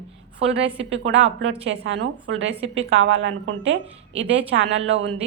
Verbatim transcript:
Full recipe కూడా upload చేశాను. Full recipe కావాలనుకుంటే ఇదే ఛానల్లో ఉంది.